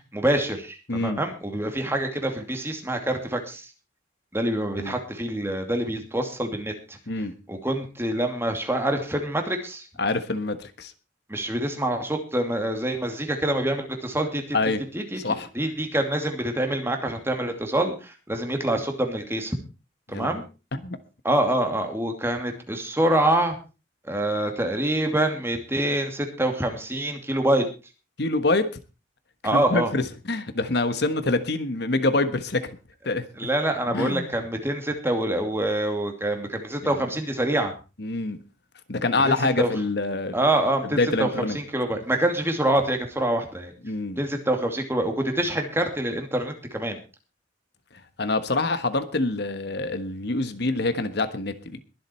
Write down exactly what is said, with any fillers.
مباشر، تمام. وبيبقى في حاجه كده في البي سي اسمها كارت فاكس، ده اللي بيبقى بيتحط فيه، ده اللي بيتوصل بالنت. مم. وكنت لما مش عارف فيلم ماتريكس، عارف فيلم ماتريكس مش بتسمع صوت زي مزيكا كده لما بيعمل اتصال تي تي تي تي, تي, تي, صح. دي دي كان لازم بتتعمل معاك عشان تعمل اتصال، لازم يطلع الصوت ده من الكيسه، تمام. اه اه اه وكانت السرعه آه تقريبا مئتين وستة وخمسين كيلو بايت كيلو بايت اه اه ده احنا وصلنا ثلاثين ميجا بايت بير سكند. لا لا انا بقول لك كان مئتين وستة وكان كان ستة وخمسين دي سريعه. امم ده كان اعلى حاجه في ال اه اه مئتين وستة وخمسين كيلو بايت، ما كانش فيه سرعات، هي كانت سرعه واحده يعني مئتين وستة وخمسين كيلو بايت، وكنت تشحن كارت للانترنت كمان. انا بصراحه حضرت اليو اس بي اللي هي كانت بتاعه النت دي،